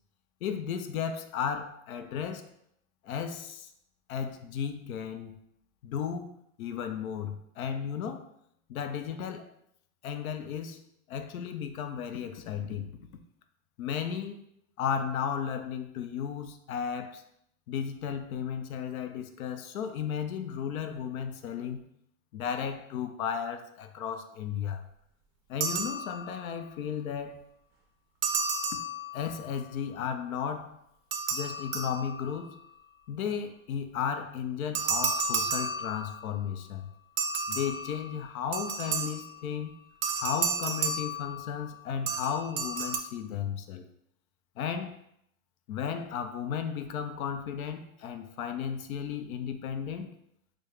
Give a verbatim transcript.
If these gaps are addressed, S H G can do even more. And you know, the digital angle is actually become very exciting. Many are now learning to use apps, digital payments as I discussed. So imagine rural women selling direct to buyers across India. And you know, sometimes I feel that S S G are not just economic groups, they are engine of social transformation. They change how families think, how community functions, and how women see themselves. And when a woman becomes confident and financially independent,